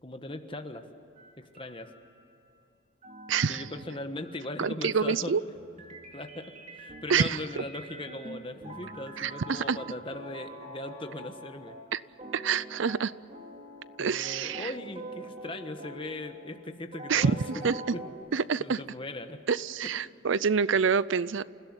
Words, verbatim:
como tener charlas extrañas. Y yo personalmente igual he contigo mismo. Pero no desde una lógica como narcisista, sino como para tratar de, de autoconocerme. Eh, ¡Ay, qué extraño se ve este gesto que te haces! Eso fuera. Oye, nunca lo había pensado.